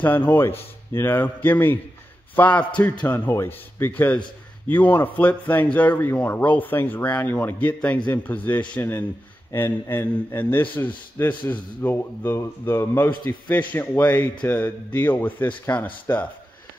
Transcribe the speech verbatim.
ton hoists, you know, give me five two ton hoists, because you want to flip things over, you want to roll things around, you want to get things in position, and and and and this is this is the the the most efficient way to deal with this kind of stuff.